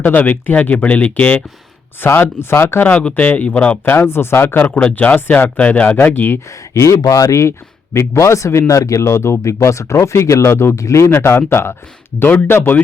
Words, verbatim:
ಮಟ್ಟದ ವ್ಯಕ್ತಿಯಾಗಿ ಬೆಳೀಲಿಕ್ಕೆ ಸಾ ಸಹಕಾರ ಆಗುತ್ತೆ. ಇವರ ಫ್ಯಾನ್ಸ್ ಸಹಕಾರ ಕೂಡ ಜಾಸ್ತಿ ಆಗ್ತಾ ಇದೆ. ಹಾಗಾಗಿ ಈ ಬಾರಿ ಬಿಗ್ ಬಾಸ್ ವಿನ್ನರ್ ಗೆಲ್ಲೋದು, ಬಿಗ್ ಬಾಸ್ ಟ್ರೋಫಿ ಗೆಲ್ಲೋದು ಗಿಲ್ಲಿ ನಟ ಅಂತ ದೊಡ್ಡ ಭವಿಷ್ಯ